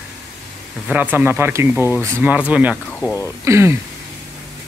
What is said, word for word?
Wracam na parking, bo zmarzłem jak chłod.